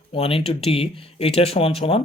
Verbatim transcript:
one into D এইটা সমান সমান